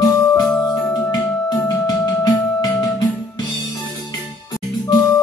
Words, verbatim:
(no speech)